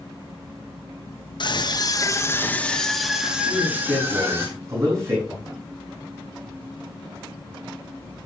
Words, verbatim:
Let's get one. A little fake one.